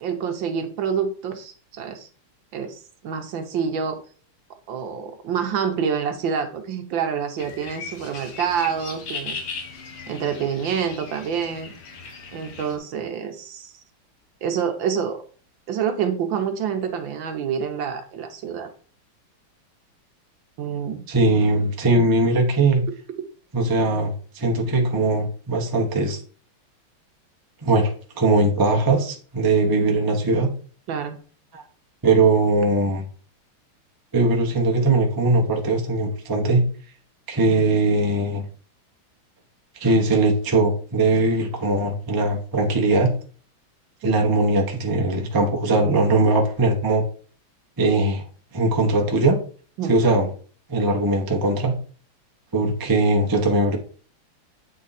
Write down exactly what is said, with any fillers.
el conseguir productos, ¿sabes? Es más sencillo o más amplio en la ciudad, porque claro, la ciudad tiene supermercados, tiene entretenimiento también. Entonces, eso, eso, eso es lo que empuja a mucha gente también a vivir en la, en la ciudad. Mm, Sí, sí, mi- mira que, o sea, siento que hay como bastantes, bueno, como ventajas de vivir en la ciudad, claro, pero, pero, pero siento que también hay como una parte bastante importante que, que es el hecho de vivir como en la tranquilidad y la armonía que tiene el campo. O sea, no, no me va a poner como eh, en contra tuya, sí, o mm, sea, el argumento en contra, porque yo también